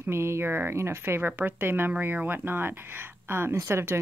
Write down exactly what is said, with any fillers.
me your, you know, favorite birthday memory or whatnot, um, instead of doing